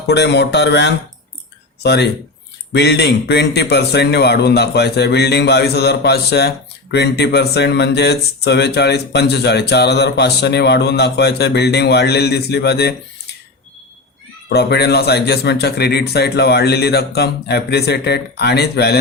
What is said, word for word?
पुढे motor van sorry building twenty पर्सेंटने वाढवून दाखवायचं आहे. बिल्डिंग बावीस हजार पाचशे आहे, ट्वेंटी पर्सेंट म्हणजेच चव्वेचाळीस पंचेचाळीस चार हजार पाचशेने वाढवून दाखवायचं आहे. बिल्डिंग वाढलेली दिसली पाहिजे. प्रॉफिट अँड लॉस ऍडजस्टमेंटच्या क्रेडिट साईडला वाढलेली रक्कम ॲप्रिसिएटेड आणि